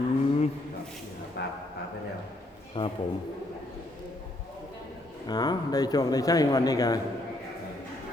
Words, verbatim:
อืมปากปากไปแล้วครับผมอ้าวได้โชคได้ใช้วันนี้กัน